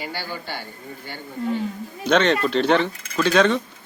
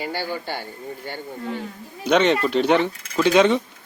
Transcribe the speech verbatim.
జరుగు కుట్టి జరుగు కుట్టి జరుగు